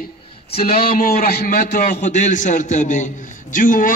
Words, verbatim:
سلام و رحمت خودل سرتبه.